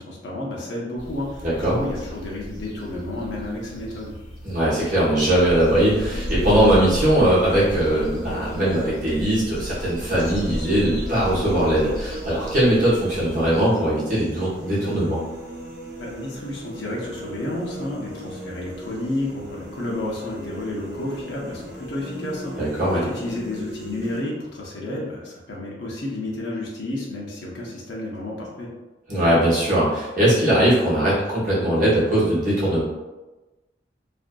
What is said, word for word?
transparente, bah, ça aide beaucoup, hein. D'accord. Il y a toujours des risques de détournement, même avec ces méthodes. Ouais, c'est clair, on n'est jamais à l'abri. Et pendant ma mission, euh, avec, euh, bah, même avec des listes, certaines familles disaient de ne pas recevoir l'aide. Alors, quelle méthode fonctionne vraiment pour éviter les tour- détournements? Bah, la distribution directe sur surveillance, hein, des transferts électroniques, ou la collaboration avec des relais locaux fiables, bah, sont plutôt efficaces, hein. D'accord, ouais. Utiliser des outils numériques pour tracer l'aide, bah, ça permet aussi de limiter l'injustice, même si aucun système n'est vraiment parfait. Ouais, bien sûr. Et est-ce qu'il arrive qu'on arrête complètement l'aide à cause de détournements?